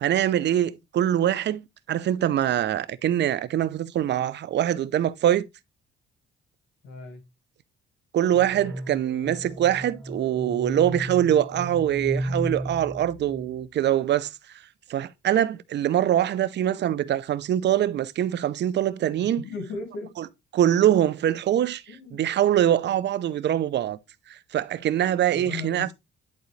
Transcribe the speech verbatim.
هنعمل ايه؟ كل واحد عارف انت، ما اكن اكنك بتدخل مع واحد قدامك فايت. أي. كل واحد كان ماسك واحد واللي هو بيحاول يوقعه ويحاول يوقعه على الارض وكده وبس. فقلب اللي مره واحده في مثلا بتاع خمسين طالب ماسكين في خمسين طالب تانيين، كل- كلهم في الحوش بيحاولوا يوقعوا بعض وبيضربوا بعض. فاكنها بقى ايه، خناقه